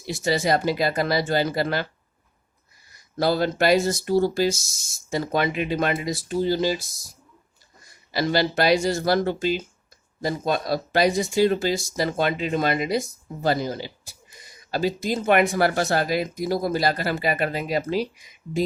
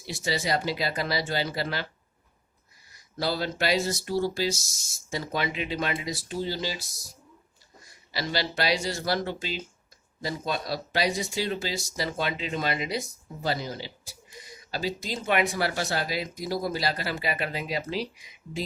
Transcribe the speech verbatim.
इस तरह से आपने क्या करना है, ज्वाइन करना। Now when price is to rupees then quantity demanded is two units, and when price is one rupee then price is three rupees then quantity demanded is one unit. अभी तीन पॉइंट्स हमारे पास आ गए, तीनों को मिलाकर हम क्या कर देंगे, अपनी डी